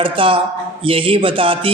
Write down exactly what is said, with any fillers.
वार्ता यही बताती